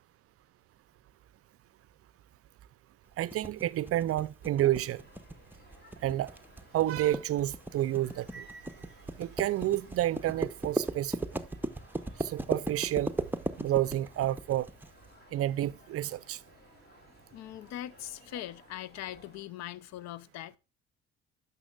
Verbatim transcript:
I think it depends on individual and how they choose to use the tool. You can use the internet for specific superficial browsing or for in a deep research. Mm, that's fair. I try to be mindful of that.